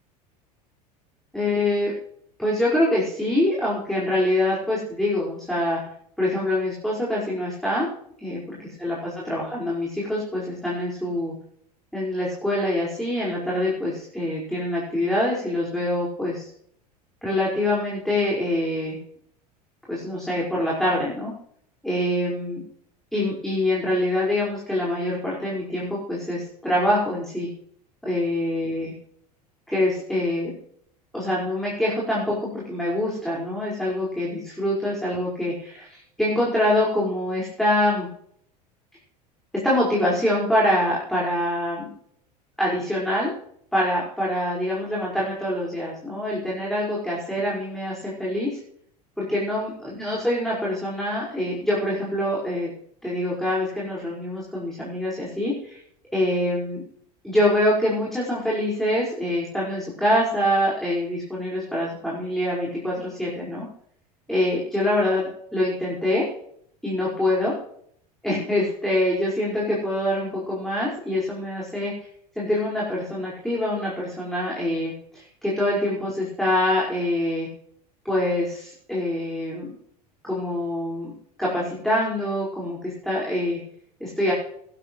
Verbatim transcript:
Eh, pues yo creo que sí, aunque en realidad, pues te digo, o sea, por ejemplo, mi esposo casi no está, eh, porque se la pasa trabajando. Mis hijos pues están en su, en la escuela y así, en la tarde pues eh, tienen actividades y los veo pues relativamente, eh, pues no sé, por la tarde, ¿no? Em, y, y en realidad digamos que la mayor parte de mi tiempo pues es trabajo en sí. Eh, que es, eh, o sea, no me quejo tampoco porque me gusta, ¿no? Es algo que disfruto, es algo que, que he encontrado como esta, esta motivación para, para adicional, para, para, digamos, levantarme todos los días, ¿no? El tener algo que hacer a mí me hace feliz, porque no, no soy una persona, eh, yo por ejemplo, eh, te digo, cada vez que nos reunimos con mis amigas y así, eh, yo veo que muchas son felices eh, estando en su casa, eh, disponibles para su familia veinticuatro siete, ¿no? Eh, yo la verdad lo intenté y no puedo. Este, yo siento que puedo dar un poco más y eso me hace sentirme una persona activa, una persona eh, que todo el tiempo se está, eh, pues, eh, como capacitando, como que está, eh, estoy activa